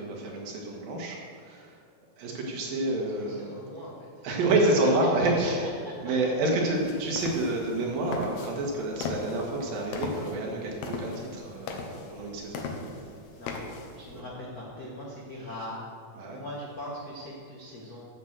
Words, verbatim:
On va faire une saison blanche. Est-ce que tu sais... Euh... oui, c'est son noir, ouais. Mais est-ce que tu, tu sais de, de mémoire quand est-ce que c'est la dernière fois que ça arrivé que Royal ne gagne aucun titre euh, en une saison? Non, je ne me rappelle pas. Tellement c'était rare. Ouais. Moi, je pense que cette saison